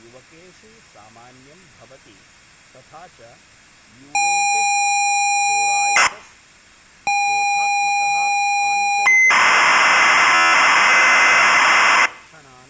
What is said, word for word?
युवकेषु सामान्यं भवति तथा च यूवेटिस् सोरायिटिस् शोथात्मकः आन्तरिकः लक्षणानां